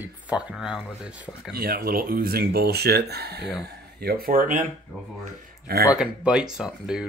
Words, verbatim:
Keep fucking around with this fucking... Yeah, little oozing bullshit. Yeah. You up for it, man? Go for it. All right. Fucking bite something, dude.